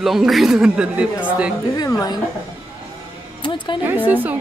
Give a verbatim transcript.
longer than the lipstick. Never mind. Oh, it's kind of. Yours is so